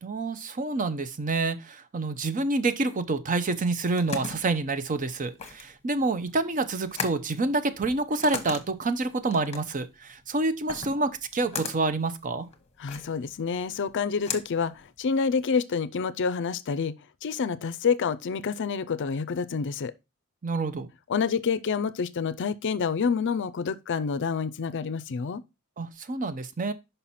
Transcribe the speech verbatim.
ああ、そうなんですね。あの、自分にできることを大切にするのは支えになりそうです。でも、痛みが続くと自分だけ取り残されたと感じることもあります。そういう気持ちとうまく付き合うコツはありますか？はい、そうですね。そう感じるときは、信頼できる人に気持ちを話したり、小さな達成感を積み重ねることが役立つんです。なるほど。同じ経験を持つ人の体験談を読むのも孤独感の談話につながりますよ。あ、そうなんですね。